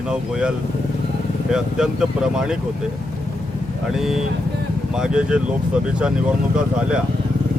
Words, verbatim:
नाव गोयल हे अत्यंत प्रामाणिक होते आणि मागे जे लोकसभेच्या निवडणुका झाल्या